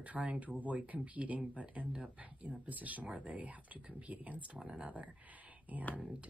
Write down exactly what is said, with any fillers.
trying to avoid competing but end up in a position where they have to compete against one another. And